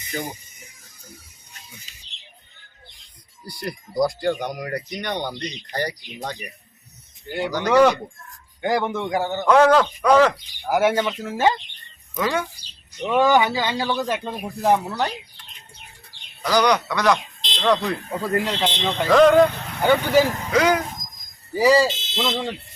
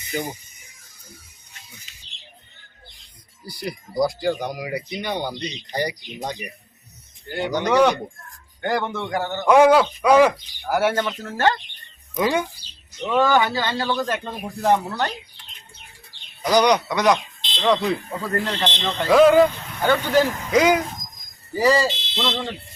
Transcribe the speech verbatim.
দেবো ইসে দশ টাকা দাম এটা কিনে আনলাম দেখি খাইয়া কি লাগে এ বন্ধু এ বন্ধু গারা গারা ও আরে আঙ্গা মারছিন না ও ও আঙ্গা আঙ্গা লোকে এক লোক ভর্তি দাম মনে নাই হ্যালো বাবা কবে দাও এটা তুই অত দিন না খাই না খাই আরে আরে একটু দেন এ শুনুন শুনুন